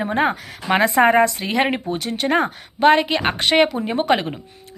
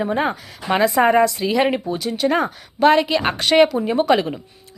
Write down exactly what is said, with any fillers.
మనసారా శ్రీహరిని పూజించినా వారికి అక్షయ పుణ్యము కలుగును.